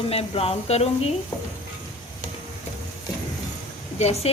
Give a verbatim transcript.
मैं ब्राउन करूँगी। जैसे